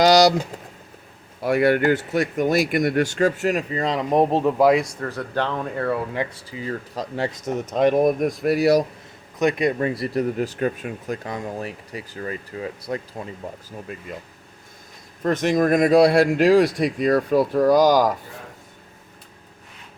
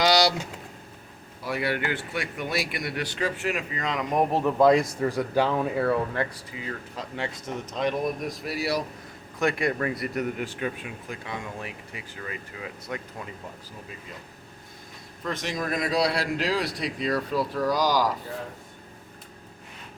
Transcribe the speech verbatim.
Um, all you got to do is click the link in the description. If you're on a mobile device, there's a down arrow next to your next to the title of this video. Click it, brings you to the description. Click on the link, takes you right to it. It's like twenty bucks, no big deal. First thing we're going to go ahead and do is take the air filter off.